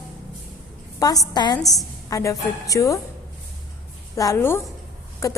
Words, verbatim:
past tense ada verb to, lalu